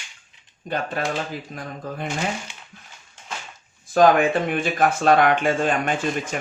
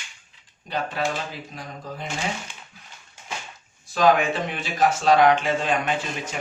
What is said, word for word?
గత్రాదలా పీకుతున్నాను అనుకోకండి. సో అవైతే మ్యూజిక్ అసలు రావట్లేదు. ఎంఐ చూపించాను